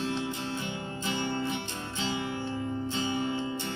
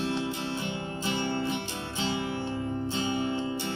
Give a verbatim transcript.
(no speech)